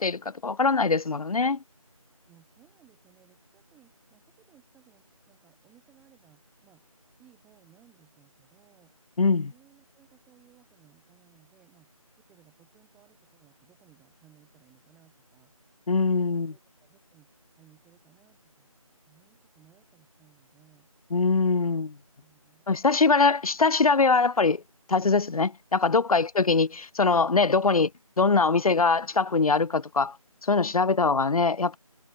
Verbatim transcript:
っているかとかわからないですものね。まあ、そうなんですよね。で、近くに、まあ、ホテルの近くになんかお店があれば、まあ、いい方なんでしょうけど、うん。ね、なかなかそういうわけにはいかないので、まあ、ホテルがポツンとあるところだとどこにじゃあ買い物行ったらいいのかなとか、うまあ、学ん。生とかどこに買いに行けるかなとか、ね、ちょっと迷ったりしちゃうので、うーん。うん、ま、下しばら下調べはやっぱり大切ですね。なんかどっか行く時に、そのね、どこにどんなお店が近くにあるかとか、そういうの調べた方がね、やっ